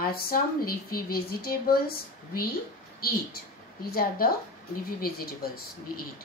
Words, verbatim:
are some leafy vegetables we eat. These are the leafy vegetables we eat.